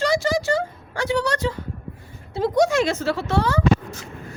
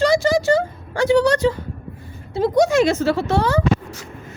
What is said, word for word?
আচ্ছা আচ্ছা আচ্ছা বাবা আচ্ছা তুমি কোথায় গেছো দেখো তো